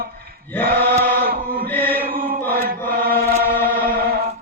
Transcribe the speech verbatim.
Yahweh upajba